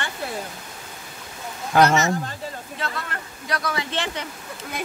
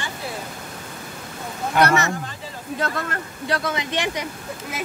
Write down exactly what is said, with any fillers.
Ajá. Yo con, yo con el diente.